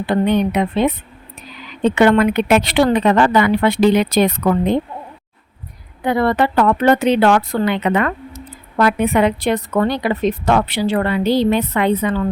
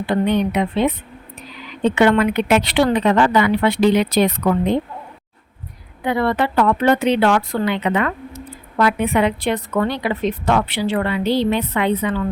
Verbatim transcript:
ఉంటుంది ఇంటర్ఫేస్. ఇక్కడ మనకి టెక్స్ట్ ఉంది కదా, దాన్ని ఫస్ట్ డిలీట్ చేసుకోండి. తర్వాత టాప్లో త్రీ డాట్స్ ఉన్నాయి కదా, వాటిని సెలెక్ట్ చేసుకొని ఇక్కడ ఫిఫ్త్ ఆప్షన్ చూడండి, ఇమేజ్ సైజ్ అని ఉంది.